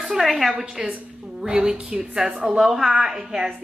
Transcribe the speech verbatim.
one I have, which is really cute, says Aloha. It has